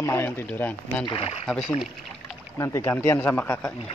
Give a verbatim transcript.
Main tiduran nanti deh. Habis ini nanti gantian sama kakaknya.